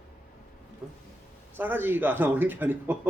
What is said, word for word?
싸가지가 나오는 게 아니고